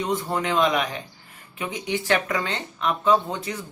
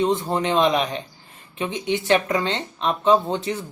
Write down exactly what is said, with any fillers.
use होने वाला है, क्योंकि इस चैप्टर में आपका वो चीज